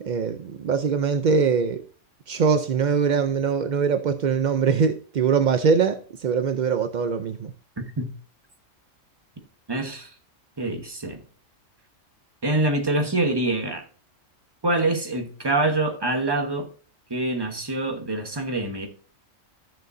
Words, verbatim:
Eh, básicamente, yo si no hubiera, no, no hubiera puesto el nombre tiburón ballena, seguramente hubiera votado lo mismo. ¿Eh? ¿Qué dice? En la mitología griega, ¿cuál es el caballo alado que nació de la sangre de Metis?